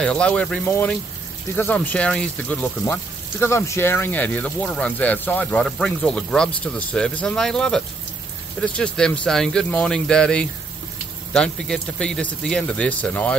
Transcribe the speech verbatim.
Hello every morning. Because I'm showering, here's the good looking one. Because I'm showering out here, the water runs outside, right? It brings all the grubs to the surface and they love it. But it's just them saying, good morning, Daddy. Don't forget to feed us at the end of this, and I